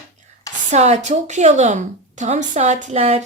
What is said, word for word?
Saati okuyalım. Tam saatler